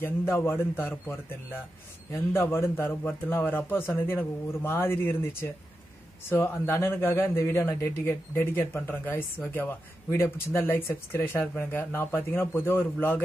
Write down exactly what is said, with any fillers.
எந்த அவார்டும் தர போறது இல்லை, எந்த அவார்டும் தர போறது இல்லை. அவர் அப்பா சொன்னது எனக்கு ஒரு மாதிரி இருந்துச்சு. ஸோ அந்த அண்ணனுக்காக இந்த வீடியோ நான் டெடிகேட் டெடிகேட் பண்ணுறேன் கைஸ். ஓகேவா? வீடியோ பிடிச்சிருந்தா லைக், சப்ஸ்கிரைப், ஷேர் பண்ணுங்கள். நான் பார்த்தீங்கன்னா பொதுவாக ஒரு vlog